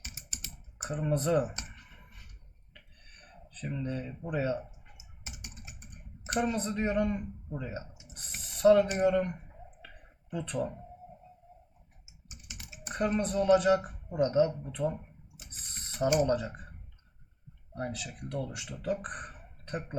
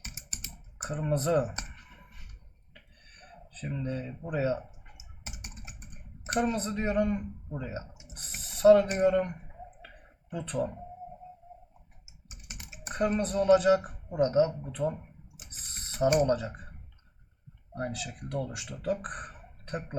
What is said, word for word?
Kırmızı. Şimdi buraya kırmızı diyorum. Buraya sarı diyorum. Buton kırmızı olacak. Burada buton sarı olacak. Aynı şekilde oluşturduk. Tıkla.